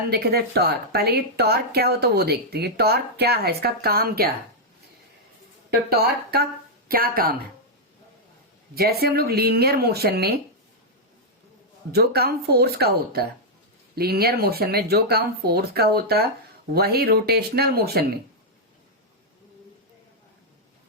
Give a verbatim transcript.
हम देखे थे टॉर्क। पहले ये टॉर्क क्या होता है वो देखते हैं। टॉर्क क्या है, इसका काम क्या है। तो टॉर्क का क्या काम है, जैसे हम लोग लीनियर मोशन में जो काम फोर्स का होता है, लीनियर मोशन में जो काम फोर्स का होता है वही रोटेशनल मोशन में